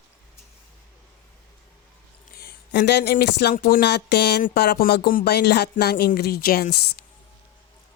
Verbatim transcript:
And then i-mix lang po natin para po mag-combine lahat ng ingredients.